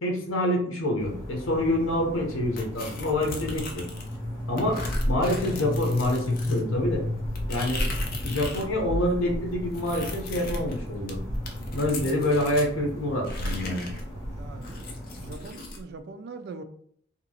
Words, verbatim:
hepsini halletmiş oluyor. E sonra yönünü Avrupa'ya çevirecek aslında. Olay bitecekti. Ama maalesef Japon, maalesef söylüyorum tabii de. Yani Japonya onların beklediği gibi maalesef şey yapamamış oldu. Nazileri böyle hayal kırıklığına uğratmış yani. Japonlar da